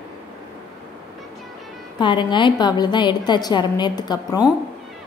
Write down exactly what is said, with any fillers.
பாருங்கள் இப்போ அவ்வளோதான், எடுத்தாச்சு அரை மணி நேரத்துக்கு அப்புறம்.